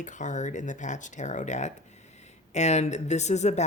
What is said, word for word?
card in the Patch Tarot deck. And this is about